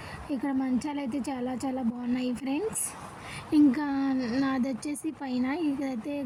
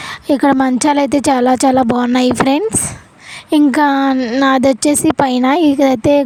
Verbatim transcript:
ఇక్కడ మంచాలు అయితే చాలా చాలా బాగున్నాయి ఫ్రెండ్స్. ఇంకా నాది వచ్చేసి పైన ఇదైతే